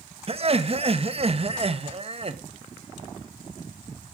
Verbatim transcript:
(no speech)